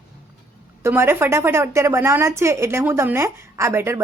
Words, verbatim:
તો મારે ફટાફટ અત્યારે બનાવવાના જ છે, એટલે હું તમને આ બેટર